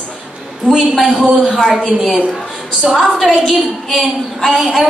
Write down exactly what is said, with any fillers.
with my whole heart in it. So after I give in, I, I